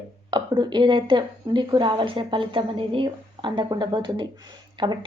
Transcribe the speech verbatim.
అప్పుడు ఏదైతే నీకు రావాల్సిన ఫలితం అనేది అందకుండా పోతుంది. కాబట్టి